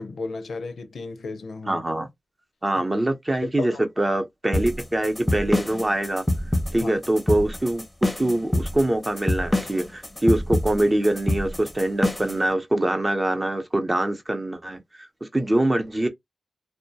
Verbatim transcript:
बोलना चाह रहे हैं कि तीन फेज़ में हाँ, होगा। हाँ। हाँ, मतलब क्या है कि जैसे प पहली पे क्या है कि पहले में वो आएगा, ठीक है? हाँ। तो प उसकी उसको उसको मौका मिलना चाहिए कि उसको कॉमेडी करनी है, उसको स्टैंड अप करना है, उसको गाना गाना है, उसको डांस करना है, उसकी जो मर्ज़ी है